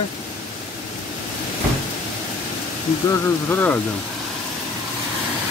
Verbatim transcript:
даже с градом.